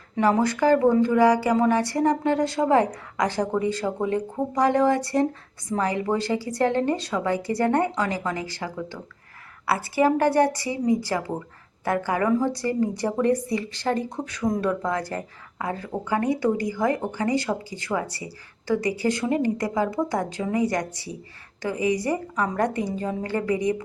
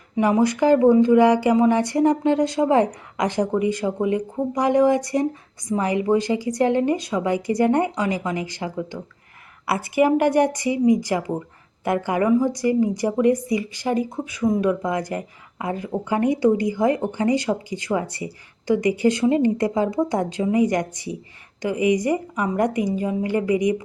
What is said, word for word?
নমস্কার বন্ধুরা, কেমন আছেন আপনারা সবাই? আশা করি সকলে খুব ভালো আছেন। স্মাইল বৈশাখী চ্যানেলে সবাইকে জানাই অনেক অনেক স্বাগত। আজকে আমরা যাচ্ছি মির্জাপুর। তার কারণ হচ্ছে মির্জাপুরে সিল্ক শাড়ি খুব সুন্দর পাওয়া যায়, আর ওখানেই তৈরি হয়, ওখানেই সব কিছু আছে, তো দেখে শুনে নিতে পারবো, তার জন্যই যাচ্ছি। তো এই যে আমরা তিনজন মিলে বেরিয়ে